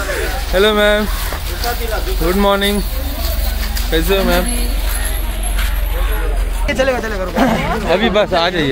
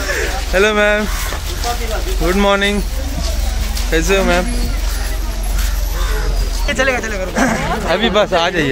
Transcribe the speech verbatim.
Hello ma'am, good morning, कैसे हो ma'am? चलेगा चलेगा, अभी बस आ जाइए।